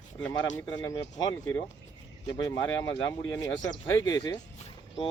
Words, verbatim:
એટલે મારા મિત્રને મેં ફોન કર્યો કે ભાઈ મારે આમાં જાંબુડિયાની અસર થઈ ગઈ છે, તો